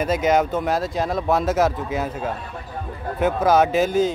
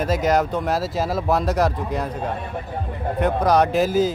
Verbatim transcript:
ਤੇ ਗੈਪ ਤੋਂ ਮੈਂ ਤੇ ਚੈਨਲ ਬੰਦ ਕਰ ਚੁੱਕਿਆ ਸੀਗਾ। ਫਿਰ ਭਰਾ ਡੇਲੀ